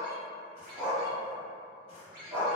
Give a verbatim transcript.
(no speech)